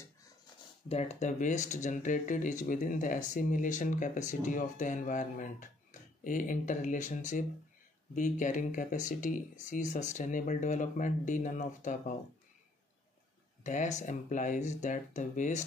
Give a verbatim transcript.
that the waste generated is within the assimilation capacity of the environment. A. Interrelationship. B. Carrying capacity. C. Sustainable development. D. None of the above. Dash implies that the waste